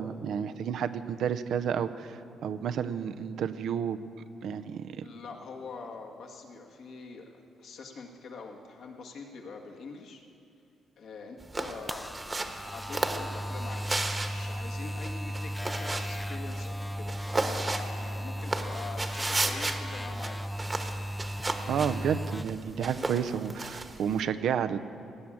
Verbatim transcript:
يعني محتاجين حد يكون دارس كذا أو أو مثلًا interview يعني لأ، هو بس بيبقى في assessment كده أو امتحان بسيط بيبقى بالإنجلش. آآ أنت عدّيت على الدخلة معاهم، فعايزين أي technical experience أو كده، ممكن تبقى فرصة كويسة جدًا إن هم يعملوا. آه بجد، دي دي حاجة كويسة و ومشجعة ل